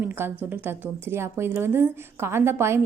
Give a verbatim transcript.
மின் காந்தத்தூண்டல் தத்துவம். சரியா, அப்போ இதில் வந்து காந்தப்பாயம்